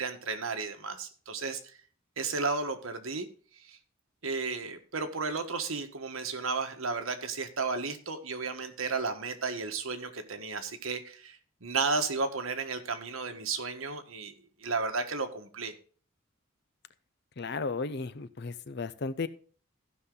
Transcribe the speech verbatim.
a entrenar y demás. Entonces, ese lado lo perdí. Eh, pero por el otro sí, como mencionabas, la verdad que sí estaba listo y obviamente era la meta y el sueño que tenía. Así que nada se iba a poner en el camino de mi sueño y, y la verdad que lo cumplí. Claro, oye, pues bastante